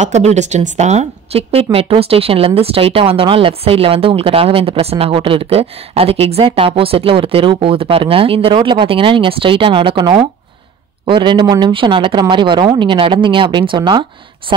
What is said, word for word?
Walkable distance தான். Chickpet metro ஸ்டேஷன்லேருந்து ஸ்ட்ரைட்டாக வந்தோம்னா லெஃப்ட் சைடில் வந்து உங்களுக்கு ராகவேந்திர பிரசன்னா ஹோட்டல் இருக்குது. அதுக்கு எக்ஸாக்ட் ஆப்போசிட்டில் ஒரு தெருவு போகுது பாருங்கள். இந்த ரோட்டில் பார்த்தீங்கன்னா நீங்கள் ஸ்ட்ரைட்டாக நடக்கணும். ஒரு ரெண்டு மூணு நிமிஷம் நடக்கிற மாதிரி வரும். நீங்கள் நடந்தீங்க அப்படின்னு சொன்னால்